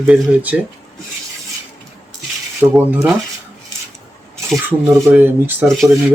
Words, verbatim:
বের হয়েছে। তো বন্ধুরা খুব সুন্দর করে মিক্সার করে নেবে।